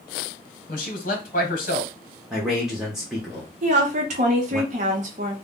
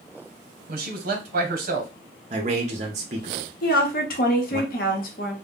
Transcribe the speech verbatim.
when she was left by herself. My rage is unspeakable. He offered twenty-three pounds for